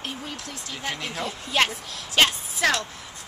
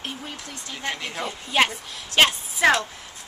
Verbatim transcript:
Will you please take that? Thank you. Yes. Yes. So.